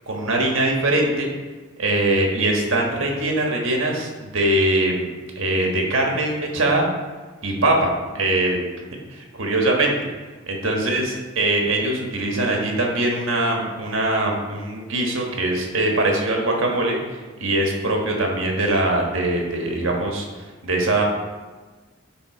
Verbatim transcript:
con una harina diferente eh, y están rellenas, rellenas de, eh, de carne desmechada y papa, eh, curiosamente. Entonces eh, ellos utilizan allí también una, una, un guiso que es eh, parecido al guacamole y es propio también de la, de, de, digamos, de esa